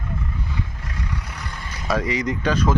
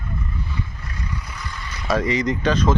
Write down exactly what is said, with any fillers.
আর এই দিকটা সোজা